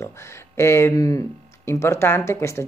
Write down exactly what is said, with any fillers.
È importante questa